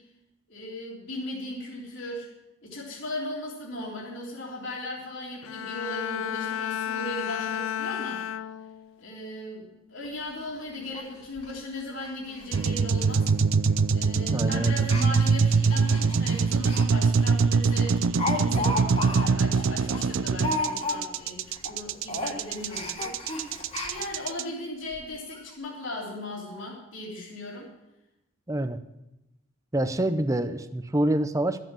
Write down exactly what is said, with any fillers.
e, bilmediğin kültür, e, çatışmaların olması da normal. Hani o sıra haberler falan yapıyor, bir olay olduğunda işte Suriyeli başlatılıyor ama e, önyargılı olmaya da gerek yok. Kimin başına ne zaman ne geleceği belli olmaz. E, ben biraz manevi diye düşünüyorum. Öyle. Ya şey bir de şimdi Suriye'de savaş